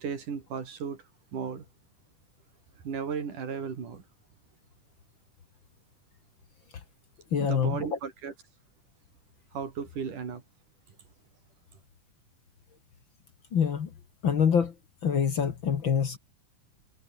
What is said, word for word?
stays in pursuit mode, never in arrival mode. The Yeah, body forgets how to feel enough. yeah. Another reason emptiness